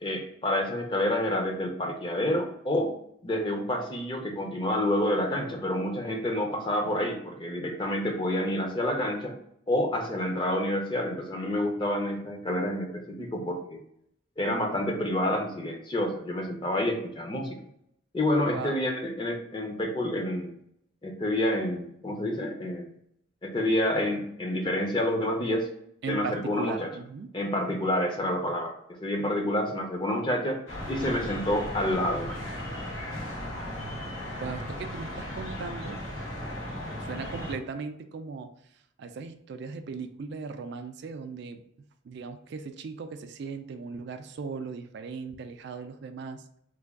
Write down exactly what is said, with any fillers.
eh, para esas escaleras era desde el parqueadero o desde un pasillo que continuaba luego de la cancha, pero mucha gente no pasaba por ahí porque directamente podían ir hacia la cancha o hacia la entrada a la universidad. Entonces a mí me gustaban estas escaleras en específico porque eran bastante privadas y silenciosas. Yo me sentaba ahí a escuchar música. Y bueno, este Wow. día en, en, en, Pecul- en- este día en, ¿cómo se dice? En- este día en, en diferencia a los demás días, se En me acercó una particular. muchacha. Ujú. En particular, esa era la palabra. Ese día en particular se me acercó una muchacha y se me sentó al lado, imagínate. Wow, esto que tú me estás contando suena completamente como a esas historias de película de romance donde digamos que ese chico que se siente en un lugar solo, diferente, alejado de los demás,